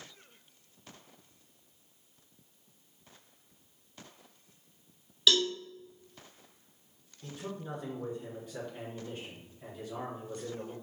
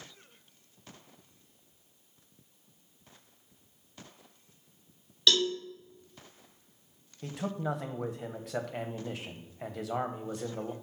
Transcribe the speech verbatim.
He took nothing with him except ammunition, and his army was in the